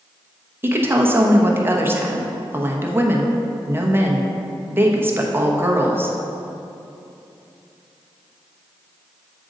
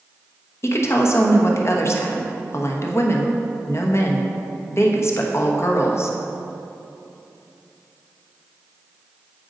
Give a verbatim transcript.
He could tell us only what the others had: a land of women, no men, babies but all girls.